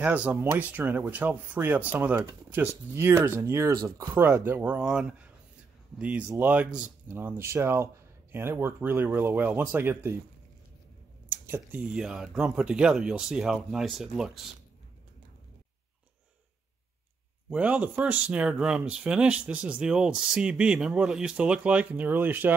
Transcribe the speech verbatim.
has some moisture in it, which helped free up some of the just years and years of crud that were on these lugs and on the shell, and it worked really, really well. Once I get the get the uh, drum put together, you'll see how nice it looks. Well, the first snare drum is finished. This is the old C B. Remember what it used to look like in the early shots?